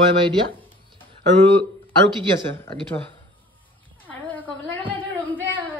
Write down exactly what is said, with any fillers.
মই মাই দিয়া আৰু আৰু কি কি আছে আকি থোৱা আৰু কবলে গলে ৰুমতে